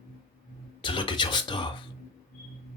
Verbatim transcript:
to look at your stuff.